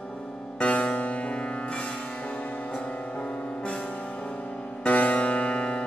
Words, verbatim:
(no speech)